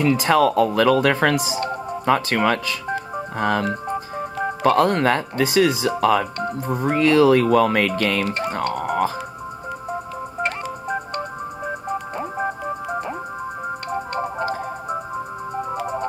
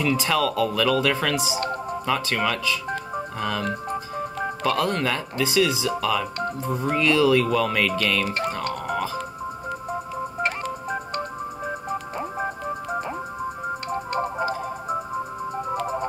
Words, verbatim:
You can tell a little difference, not too much. Um, but other than that, this is a really well-made game. Aww.